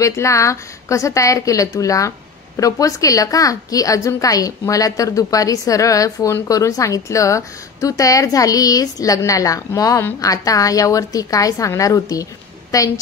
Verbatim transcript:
वेतला कसं तयार केलं तुला? प्रपोज केलं का की अजून काही? मला तर दुपारी सरळ फोन करून सांगितलं तू तयार झालीस लग्नाला. मॉम आता यावरती काय सांगणार होती. त्यांच्या